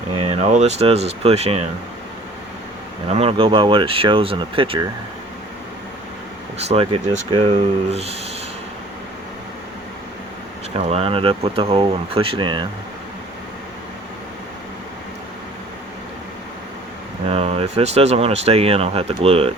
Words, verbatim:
and all this does is push in. And I'm going to go by what it shows in the picture. Looks like it just goes, just kind of line it up with the hole and push it in. Now if this doesn't want to stay in, I'll have to glue it.